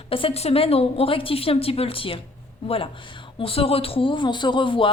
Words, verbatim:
Cette semaine, on, on rectifie un petit peu le tir. Voilà. On se retrouve, on se revoit.